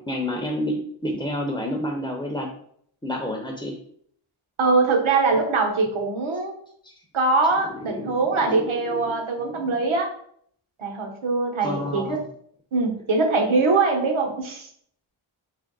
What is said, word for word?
Ngành mà em định định theo từ anh lúc ban đầu ấy là đã ổn hả chị? Ờ, thực ra là lúc đầu chị cũng có định hướng là đi theo uh, tư vấn tâm lý á, tại hồi xưa thầy chị thích Ờ, ừ, chị thích thầy Hiếu á, em biết không?